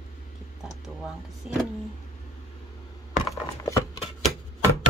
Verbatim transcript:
Kita tuang ke sini.